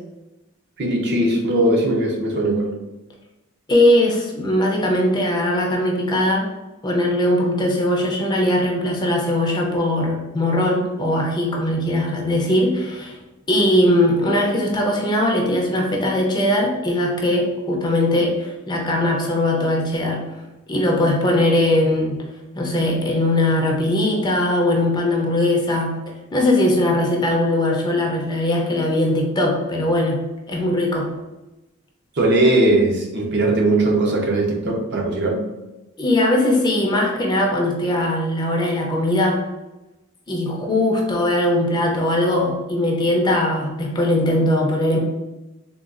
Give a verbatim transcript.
Philly cheese, no, decime que es- me suena igual. Es básicamente agarrar la carne picada, ponerle un poquito de cebolla. Yo en realidad reemplazo la cebolla por morrón o ají, como le quieras decir. Y mm, una vez que eso está cocinado, le tiras unas fetas de cheddar y dejas que justamente la carne absorba todo el cheddar. Y lo podés poner en, no sé, en una rapidita o en un pan de hamburguesa. No sé si es una receta de algún lugar, yo la realidad es que la vi en TikTok, pero bueno, es muy rico. ¿Solés inspirarte mucho en cosas que ves de TikTok para cocinar? Y a veces sí, más que nada cuando estoy a la hora de la comida y justo ver algún plato o algo y me tienta, después lo intento poner en